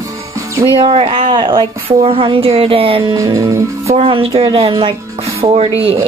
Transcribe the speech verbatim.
We are at like four hundred and four hundred and like forty-eight.